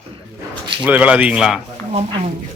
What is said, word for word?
உங்களுக்கு விலை அதிகங்களா?